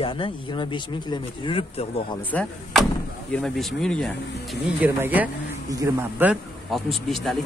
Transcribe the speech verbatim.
Ya'ni yigirma besh ming kilometr yuribdi, xudo xolasa. yigirma besh ming yurgan. ikki ming yigirmaga yigirma bir oltmish besh talik